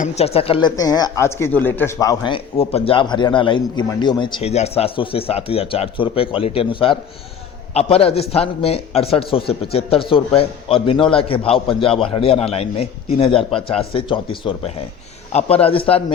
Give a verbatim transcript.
हम चर्चा कर लेते हैं आज के जो लेटेस्ट भाव हैं वो पंजाब हरियाणा लाइन की मंडियों में छः हज़ार सात सौ से सात हज़ार चार सौ रुपये क्वालिटी अनुसार, अपर राजस्थान में अड़सठ सौ से पचहत्तर सौ रुपये और बिनौला के भाव पंजाब और हरियाणा लाइन में तीन हज़ार पचास से चौंतीस सौ रुपये हैं। अपर राजस्थान में